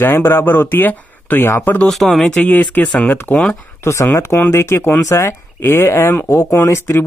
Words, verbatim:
भुजाएं बराबर होती है। तो यहाँ पर दोस्तों हमें चाहिए इसके संगत कोण। तो संगत कोण देखिए कौन सा है, ए एम ओ कोण इस त्रिभुज